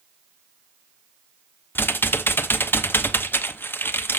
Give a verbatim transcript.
(no speech)